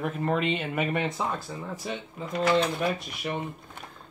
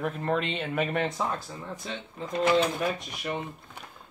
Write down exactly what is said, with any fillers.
Rick and Morty and Mega Man socks, and that's it. Nothing really on the back, just showing